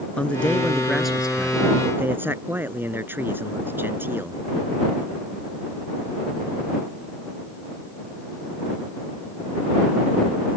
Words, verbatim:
On the day when the grass was cut, they had sat quietly in their trees and looked genteel.